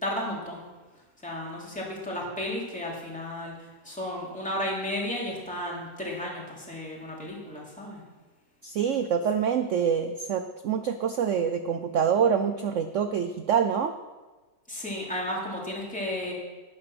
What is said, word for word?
tardas un montón. O sea, no sé si has visto las pelis que al final son una hora y media y están tres años para hacer una película, ¿sabes? Sí, totalmente. O sea, muchas cosas de, de computadora, mucho retoque digital, ¿no? Sí, además como tienes que